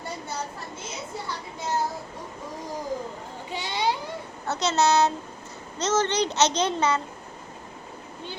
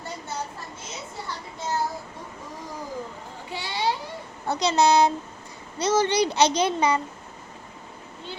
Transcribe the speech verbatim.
Then uh, from this you have to tell ooh, ooh. Okay? Okay, ma'am. We will read again, ma'am.